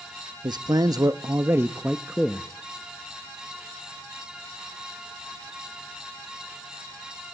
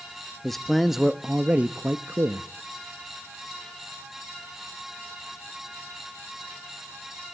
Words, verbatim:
His plans were already quite clear.